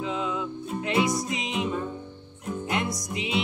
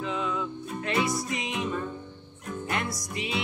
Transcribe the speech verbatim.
of a steamer and steam.